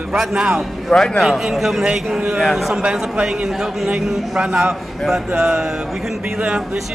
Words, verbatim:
Right now, right now, in, in Copenhagen, uh, yeah. some bands are playing in Copenhagen right now, yeah. but uh, we couldn't be there this year.